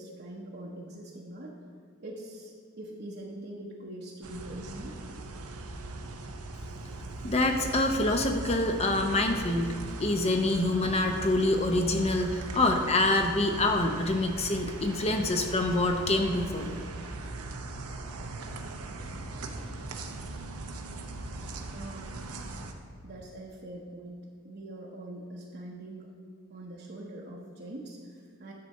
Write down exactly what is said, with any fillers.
trying on existing art. It's if is anything it creates to impress me. That's a philosophical uh, minefield. Is any human art truly original, or are we all remixing influences from what came before? That's a fair point. We are all standing on the shoulder of giants, and